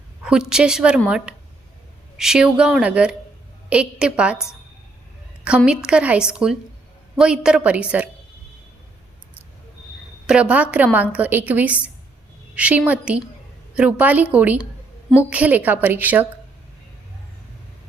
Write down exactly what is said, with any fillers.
हुच्चेश्वर मठ, शिवगाव नगर एक ते पाच, खमितकर हायस्कूल व इतर परिसर. प्रभाग क्रमांक एकवीस, श्रीमती रुपाली कोडी, मुख्य लेखापरीक्षक.